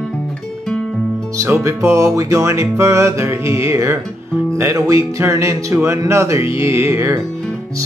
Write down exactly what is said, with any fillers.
So before we go any further here, let a week turn into another year.